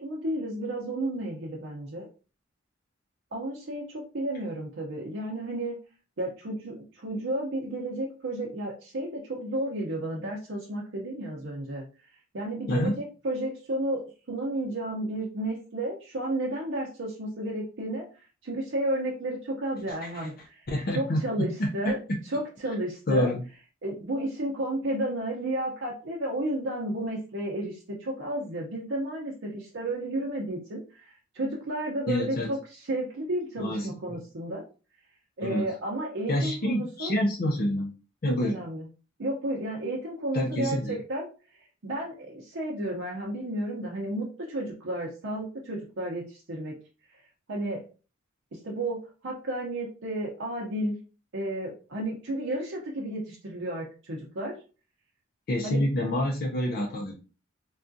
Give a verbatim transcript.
Mutlu değiliz. Biraz onunla ilgili bence. Ama şeyi çok bilemiyorum tabii. Yani hani ya çocuğu, çocuğa bir gelecek proje ya şey de çok zor geliyor bana. Ders çalışmak dedin ya az önce. Yani bir Hı hı. gelecek projeksiyonu sunamayacağım bir nesle şu an neden ders çalışması gerektiğini çünkü şey örnekleri çok az ya Erhan. Çok çalıştı, çok çalıştı. Doğru. E, bu işin kompedanı, liyakatli ve o yüzden bu mesleğe erişti. Çok az ya. Bizde maalesef işler öyle yürümediği için çocuklar da Evet, böyle evet. çok şevkli değil çalışma Maalesef. konusunda. E, Evet. ama Ya eğitim şey, konusu şey açısından söyledim. Ya çok buyur. önemli. Yok buyur. Yani eğitim Tabii konusu kesinlikle. gerçekten ben e, şey diyorum Erhan bilmiyorum da hani mutlu çocuklar, sağlıklı çocuklar yetiştirmek. Hani işte bu hakkaniyetli, adil, e, hani çünkü yarış atı gibi yetiştiriliyor artık çocuklar. Hani Kesinlikle maalesef öyle bir hata var.